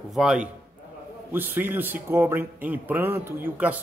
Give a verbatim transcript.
Vai, os filhos se cobrem em pranto e o caçula